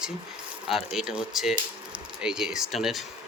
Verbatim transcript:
আর এটা হচ্ছে এই যে স্ট্যান্ডের